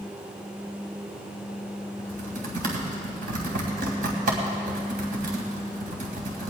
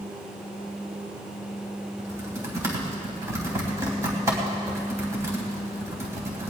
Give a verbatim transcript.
(no speech)